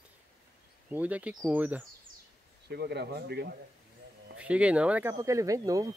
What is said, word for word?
Cuida que cuida. Chegou a gravar, obrigado. Cheguei não, mas daqui a pouco ele vem de novo.